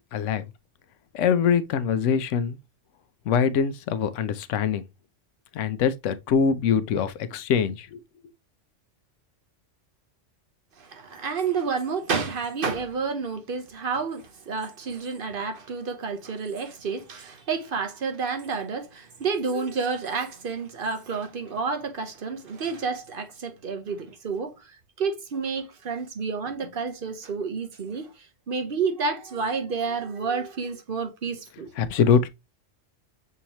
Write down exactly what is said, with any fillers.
alive. Every conversation widens our understanding, and that's the true beauty of exchange. And the one more thing, have you ever noticed how uh, children adapt to the cultural exchange like faster than the adults? They don't judge accents, uh, clothing, or the customs. They just accept everything. So kids make friends beyond the culture so easily. Maybe that's why their world feels more peaceful. Absolutely.